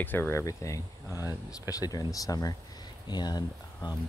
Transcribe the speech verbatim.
takes over everything, uh, especially during the summer. And um,